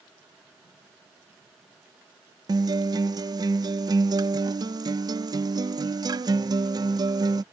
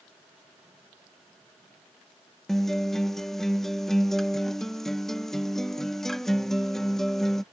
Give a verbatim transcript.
(no speech)